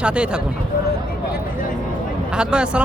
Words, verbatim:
সাথেই থাকুন। আহাদ ভাই আসসালাম